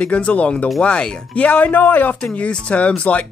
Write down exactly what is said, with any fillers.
along the way. Yeah, I know I often use terms like